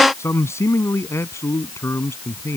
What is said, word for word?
Some seemingly absolute terms contained